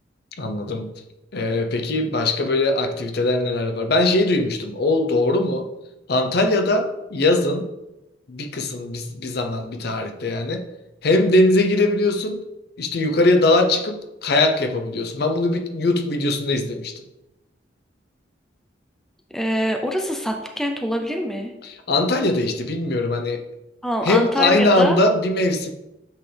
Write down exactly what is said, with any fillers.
Anladım. Eee, peki başka böyle aktiviteler neler var? Ben şeyi duymuştum, o doğru mu? Antalya'da yazın bir kısım, bir, bir zaman, bir tarihte yani hem denize girebiliyorsun, işte yukarıya dağa çıkıp kayak yapabiliyorsun. Ben bunu bir YouTube videosunda izlemiştim. Ee, orası Saklıkent olabilir mi? Antalya'da işte bilmiyorum hani Aa, hem aynı Antalya'da anda bir mevsim.